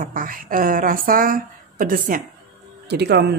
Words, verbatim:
apa uh, rasa pedesnya. Jadi kalau